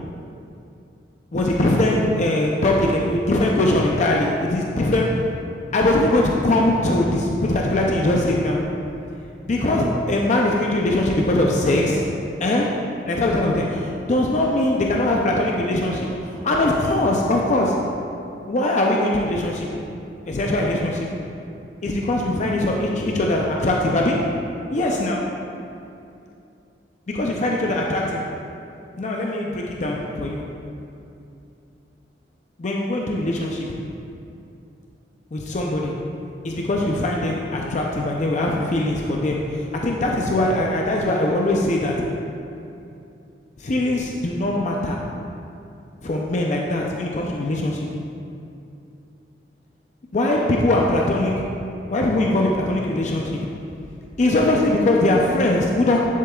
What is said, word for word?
was a different uh, topic, a different question entirely. It is different. I was not going to come to this particular thing you just said now. Because a man is going to a relationship because of sex, eh? And that kind of thing, does not mean they cannot have platonic relationship. And of course, of course, why are we going to relationship? A sexual relationship? It's because we find each, each other attractive. I mean, yes, now. Because we find each other attractive. Now, let me break it down for you. When you go into a relationship with somebody, it's because you find them attractive and then we have feelings for them. I think that is why I, that's why I always say that feelings do not matter for men like that when it comes to relationship. Why people are platonic, why people involve in platonic relationship is obviously because they are friends who don't